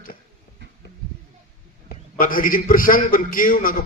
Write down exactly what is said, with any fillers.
Ba't hagijing persyang ban kiw nang